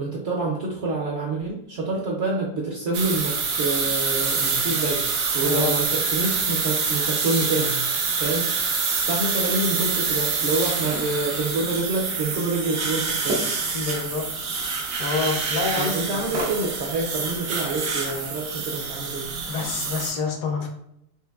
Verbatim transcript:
وانت طبعا بتدخل على العاملين، شطارتك بقى انك بترسم له انك في بلاك، ولو ما تقفلوش مش هتكون تاني، فاهم؟ فاحنا شغالين بالكونسيبت ده اللي هو احنا بنجر رجلك بنجر رجل الكونسيبت بالظبط. اه لا يا عم انت عامل كده صحيح، طب انت كده عرفت يعني عرفت كده انت عامل ايه. بس بس يا اسطى